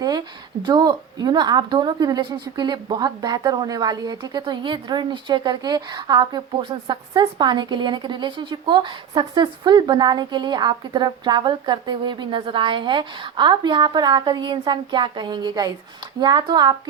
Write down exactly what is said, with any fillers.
रिश्ते जो you know आप दोनों की रिलेशनशिप के लिए बहुत बेहतर होने वाली है, ठीक है। तो ये दृढ़ निश्चय करके आपके पर्सन सक्सेस पाने के लिए, यानी कि रिलेशनशिप को सक्सेसफुल बनाने के लिए आपकी तरफ ट्रैवल करते हुए भी नजर आए हैं। अब यहाँ पर आकर ये इंसान क्या कहेंगे गाइज, या तो आपके